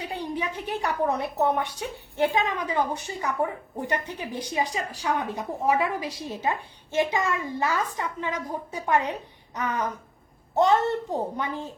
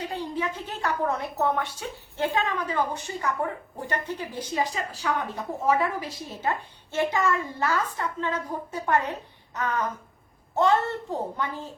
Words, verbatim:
এটা ইন্ডিয়া থেকেই কাপড় অনেক কম আসছে, এটার আমাদের অবশ্যই কাপড় ওইটার থেকে বেশি আসছে, স্বাভাবিক আপু, অর্ডারও বেশি এটার। এটা লাস্ট আপনারা ধরতে পারেন অল্প, মানে